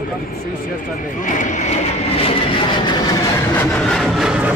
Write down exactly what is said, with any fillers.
Six years